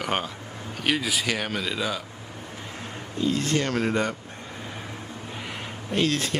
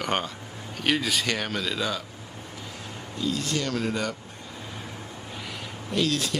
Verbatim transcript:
Uh, you're just hamming it up. You just hamming it up. You just